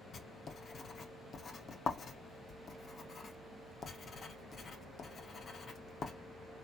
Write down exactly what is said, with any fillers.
(no speech)